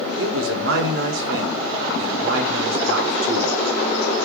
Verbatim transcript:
It was a mighty nice family, and a mighty nice house, too.